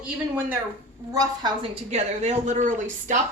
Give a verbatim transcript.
Even when they're roughhousing together, they'll literally stop